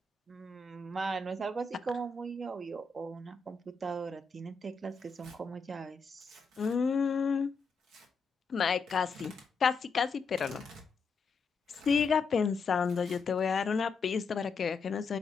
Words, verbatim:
Mm, ma, no es algo así como muy obvio. O una computadora. Tiene teclas que son como llaves. Mm, mae, casi, casi, casi, pero no. Siga pensando, yo te voy a dar una pista para que vea que no soy